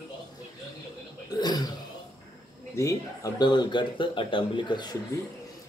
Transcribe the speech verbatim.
The abdominal girth at umbilicus should be